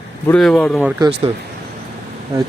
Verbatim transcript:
Buraya vardım arkadaşlar. Yani